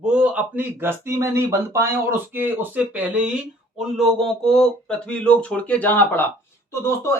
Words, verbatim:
वो अपनी गश्ती में नहीं बंध पाए और उसके उससे पहले ही उन लोगों को पृथ्वी लोक छोड़ के जाना पड़ा। तो दोस्तों